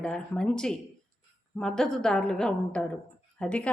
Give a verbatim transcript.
మంచి మద్దతుదారులుగా ఉంటారు. అధికార